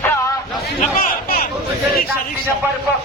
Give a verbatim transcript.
Apa? Apa? Periksa, periksa.